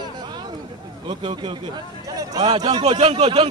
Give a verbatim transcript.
Okay, okay, okay. Ah, Janko, Janko, Janko.